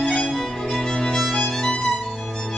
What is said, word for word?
(no speech)